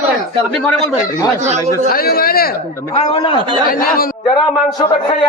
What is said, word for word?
আপনি পরে বলবেন যারা মাংসটা খাই